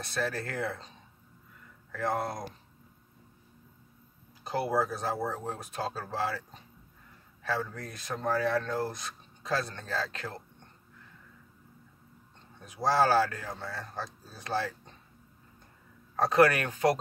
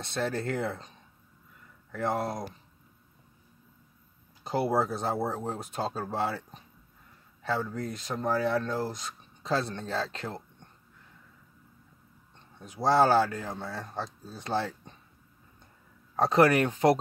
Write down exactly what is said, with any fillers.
I said it here. Y'all co-workers I work with was talking about it. Happened to be somebody I know's cousin that got killed. It's wild out there, man. I, it's like I couldn't even focus